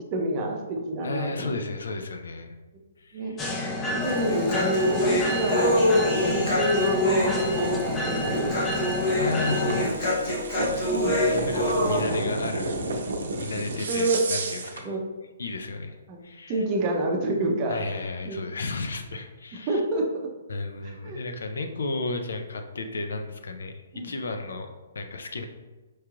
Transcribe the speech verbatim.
瞳が素敵だなええ、と思って。そうですねそうですよね。ね。特にそういうお家のお仕事で使っているようなものだったりとか、あの、えっなんか見慣れと、がある、見慣れてて、なんていうんですかね、こう、いいですよね。あ、親近感があるというはいか、はいはい、そうね。ですそうですね。なるほどなるほど。え、なんか猫ちゃん飼ってて、なんですかね、一番のなんか好きな